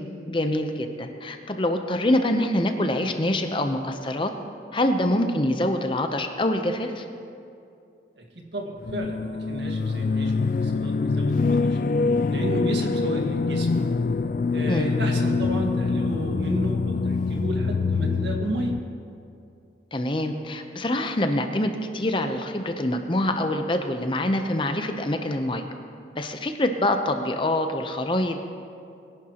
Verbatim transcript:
جميل جدًا. طب لو اضطرينا بقى إن إحنا ناكل عيش ناشف أو مكسرات، هل ده ممكن يزود العطش أو الجفاف؟ أكيد طبعًا فعلًا الأكل الناشف زي العيش والمكسرات بيزود العطش، لإنه بيسحب سوائل من الجسم. آآ إمم، الأحسن طبعًا تقللوا منه أو تأجلوه لحد ما تلاقوا مَيّة. تمام. بصراحة إحنا بنعتمد كتير على خبرة المجموعة أو البدو اللي معانا في معرفة أماكن المَيّة، بس فكرة بقى التطبيقات والخرايط